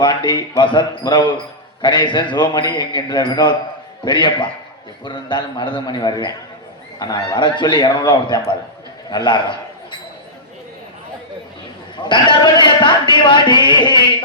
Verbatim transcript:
பாண்டி, வசந்த், உறவு, கணேசன், சிவமணி என்கின்ற வினோத், பெரியப்பா. எப்படி இருந்தாலும் மருதமணி வருவேன். ஆனால் வர சொல்லி இரநூறுவா கொடுத்தேன் பாரு. நல்லா இருக்கும். தாண்டி வாடி